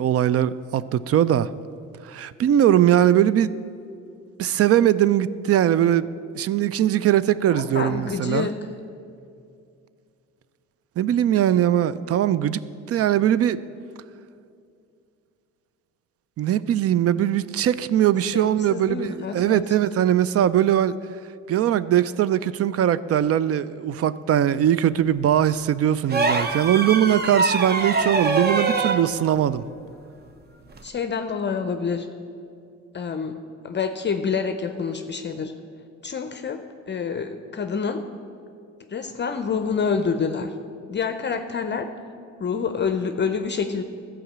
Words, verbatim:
olaylar atlatıyor da. Bilmiyorum yani böyle bir, bir sevemedim gitti yani böyle şimdi ikinci kere tekrar izliyorum Volkan mesela. gıcık. Ne bileyim yani ama tamam gıcıktı yani böyle bir ne bileyim ya böyle bir çekmiyor bir şey olmuyor böyle bir Sarıyor ya. evet evet hani mesela böyle genel olarak Dexter'daki tüm karakterlerle ufaktan yani iyi kötü bir bağ hissediyorsun izlerken. O Lumina karşı bende hiç olmadı. Lumina bir türlü ısınamadım. Şeyden dolayı olabilir. Em, belki bilerek yapılmış bir şeydir. Çünkü e, kadının resmen ruhunu öldürdüler. Diğer karakterler ruhu ölü, ölü bir şekilde